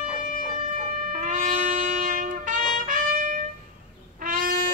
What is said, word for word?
(no speech)